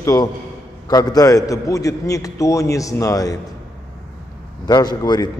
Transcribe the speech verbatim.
что когда это будет, никто не знает. Даже, говорит,